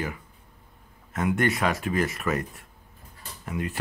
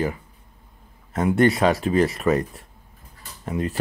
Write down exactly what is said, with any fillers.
here, and this has to be straight, and you